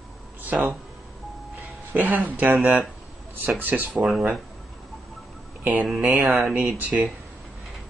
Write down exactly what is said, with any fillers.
So we have done that successfully, right? And now I need to